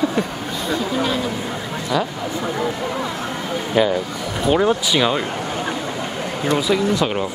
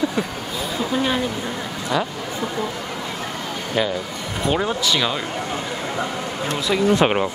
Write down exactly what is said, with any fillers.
そこにあるんだ。え？そこ。いやいや、これは違うよ。弘前の桜は